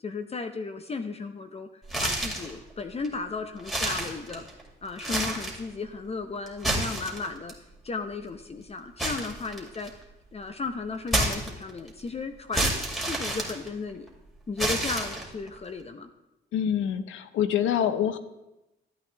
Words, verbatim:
就是在这种现实生活中，自己本身打造成这样的一个呃生活很积极、很乐观、能量满满的这样的一种形象。这样的话，你在呃上传到社交媒体上面，其实传就是一个本真的你。你觉得这样是合理的吗？嗯，我觉得我